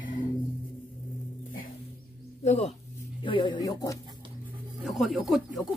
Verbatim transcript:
요거, 요, 요, 요, 요 꽃. 요 꽃, 요 꽃, 요 꽃.